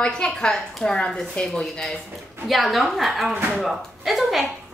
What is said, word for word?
I can't cut corn on this table, you guys. Yeah, don't cut on the table. It's okay.